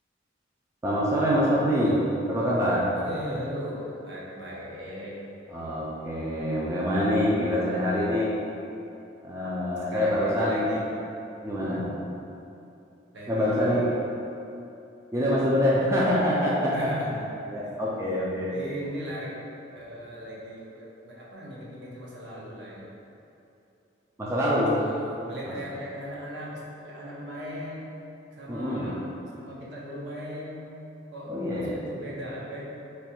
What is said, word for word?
Selamat sore Mas Nofri, apa kabar? Oke, halo. Baik-baik. Oke, bagaimana nih kegiatan sehari-hari nih? Eh, saya Hari-hari barusan ini gimana? Saya barusan nih, lagi jadi Mas dulu deh. Ya, oke oke. ini lah eh, lagi be- be- apa nginget-ngingetin masa lalu lah ini. Masa lalu, Masa lalu ngelihat Mas. lihat lihat anak-anak anak-anak main sama Mm-mm. sama kita dulu main kok Oh iya ya. sungguh beda, be-